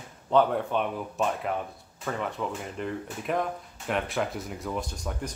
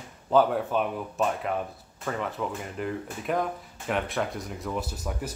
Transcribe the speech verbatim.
lightweight flywheel, bike carbs, pretty much what we're going to do at the car. It's going to have extractors and exhaust just like this